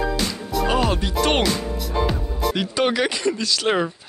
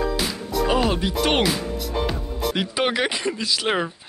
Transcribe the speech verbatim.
Oh, die tong. Die tong, kijk, die slurp.